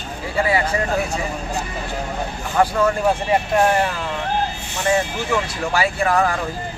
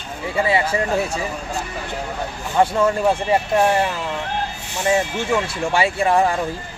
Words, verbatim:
এখানে অ্যাক্সিডেন্ট হয়েছে। হাসনগর নিবাসের একটা মানে দুজন ছিল বাইকের আরোহী,